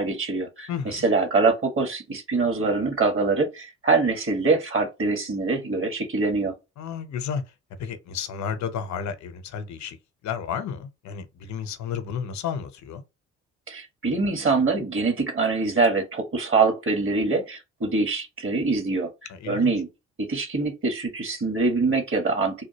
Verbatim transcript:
geçiriyor. Hı hı. Mesela Galapagos ispinozlarının gagaları her nesilde farklı besinlere göre şekilleniyor. A, güzel. Ya, peki insanlarda da hâlâ evrimsel değişiklikler var mı? Yani bilim insanları bunu nasıl anlatıyor? Bilim insanları genetik analizler ve toplu sağlık verileriyle bu değişiklikleri izliyor. Ha, ilginç. Örneğin yetişkinlikte sütü sindirebilmek ya da anti